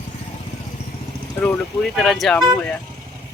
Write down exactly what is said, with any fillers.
Road ਪੂਰੀ ਤਰ੍ਹਾਂ ਜਾਮ ਹੋਇਆ।